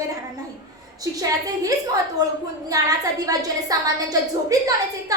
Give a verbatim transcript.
राहणार नाही. शिक्षणाचे हेच महत्त्व ओळखून ज्ञानाचा दिवा जनसामान्यांच्या झोपडीत लावण्याचे